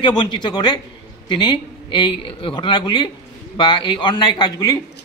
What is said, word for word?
কে বঞ্চিত করে তিনি এই ঘটনাগুলি বা এই অন্যায় কাজগুলি